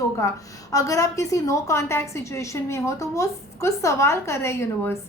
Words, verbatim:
होगा। अगर आप किसी नो कॉन्टैक्ट सिचुएशन में हो तो वो कुछ सवाल कर रहे हैं यूनिवर्स